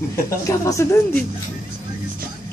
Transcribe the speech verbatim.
Kafası döndü.